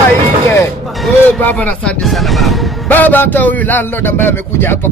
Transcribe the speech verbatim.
Wewe baba, asante sana baba. Baba, hata huyu landlord ambaye amekuja hapa